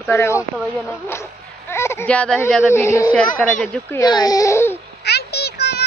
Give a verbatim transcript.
करे और तो वजह ना ज्यादा से ज्यादा वीडियो शेयर करा जा जुकी है।